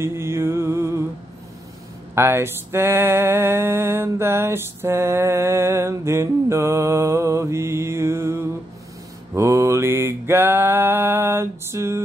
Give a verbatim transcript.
you. I stand, I stand in awe of you, Holy God, to